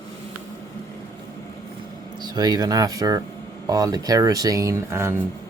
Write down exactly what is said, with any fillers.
So even after all the kerosene and